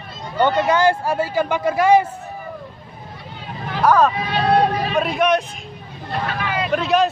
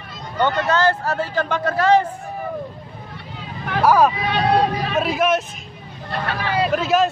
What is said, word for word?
Oke guys, ada ikan bakar guys. Ah, perih guys. Perih guys.